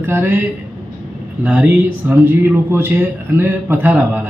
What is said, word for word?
સરકારે લારી શ્રમજીવી લોકો છે અને પથારાવાળા